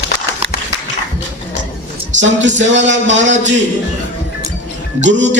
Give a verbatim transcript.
संत सेवालाल महाराज जी गुरु के